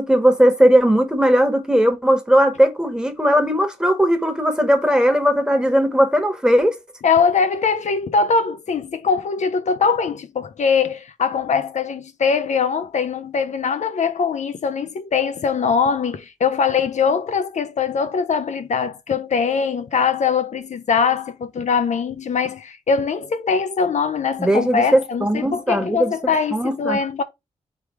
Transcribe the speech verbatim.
que você seria muito melhor do que eu, mostrou até currículo, ela me mostrou o currículo que você deu para ela e você está dizendo que você não fez? Ela deve ter feito total, sim, se confundido totalmente, porque a conversa que a gente teve ontem não teve nada a ver com isso, eu nem citei o seu nome, eu falei de outras questões, outras habilidades que eu tenho, caso ela precisasse futuramente, mas eu nem citei o seu nome nessa Deixa conversa, de eu não sei por que, que você está aí se doendo.